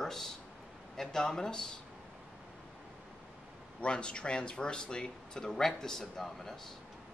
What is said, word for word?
abdominis, runs transversely to the rectus abdominis,